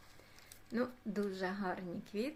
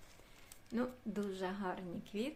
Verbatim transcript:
Ну, дуже гарні квіти.